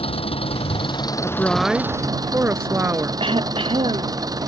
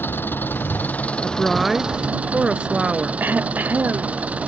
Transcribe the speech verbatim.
A bride or a flower?